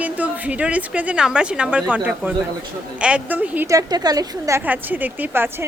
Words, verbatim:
কিন্তু ভিডিওর স্ক্রিনে যে নাম্বার আছে নাম্বার কন্ট্যাক্ট করবেন। একদম হিট একটা কালেকশন দেখাচ্ছি, দেখতেই পাচ্ছেন।